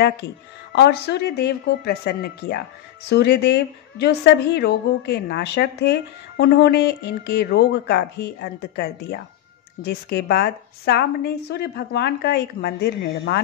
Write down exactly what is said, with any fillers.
की और सूर्यदेव को प्रसन्न किया। सूर्यदेव जो सभी रोगों के नाशक थे, उन्होंने इनके रोग का भी अंत कर दिया। जिसके बाद सामने सूर्य भगवान का एक मंदिर निर्माण